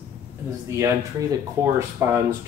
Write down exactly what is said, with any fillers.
is the entry that corresponds